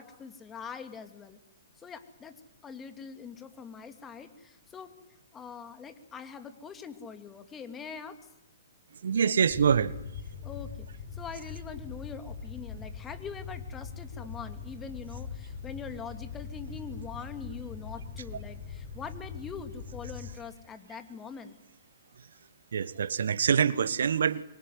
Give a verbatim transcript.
feels right as well. So yeah, that's a little intro from my side. So uh, like I have a question for you. Okay, may I ask? Yes, yes, go ahead. Okay, so I really want to know your opinion. Like, have you ever trusted someone, even you know, when your logical thinking warned you not to? Like, what made you to follow and trust at that moment? Yes, that's an excellent question. But